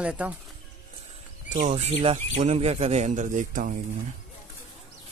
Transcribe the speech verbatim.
लेता हूँ। तो फिलहाल पूनम क्या करे अंदर देखता हूँ एक मिनट।